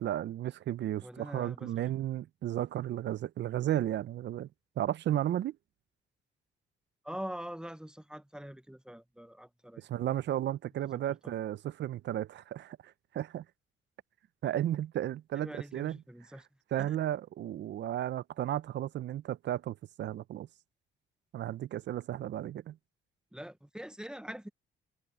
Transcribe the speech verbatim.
لا، الويسكي ولا بيستخرج بسبوسة؟ من ذكر الغزال الغزال يعني الغزال. تعرفش المعلومة دي؟ اه اه لا لا، صح، عدت عليها قبل كده فعلا، لا لا، عدت عليا. بسم الله ما شاء الله، انت كده بس بدأت افتكرتها. آه، صفر من ثلاثة. مع ان الت- عيب التلات عليك يا أسئلة باشا، بنسخن. سهلة، وانا اقتنعت خلاص ان انت بتعطل في السهلة خلاص. انا هديك أسئلة سهلة بعد كده. لا، في اسئله انا عارف